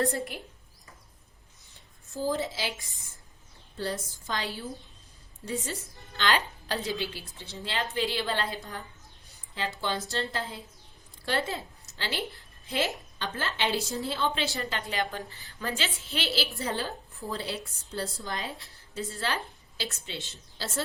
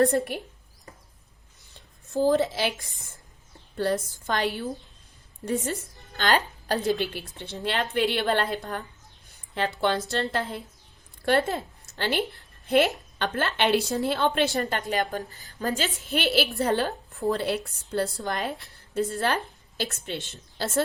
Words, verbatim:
जसं की four x plus five you, this is R algebraic expression. यात variable आहे पहा, यात कॉन्स्टंट आहे, कळते. आणि हे आपला ऍडिशन, हे ऑपरेशन टाकले आपण, म्हणजेच हे एक झालं four x plus y, this is R expression. असं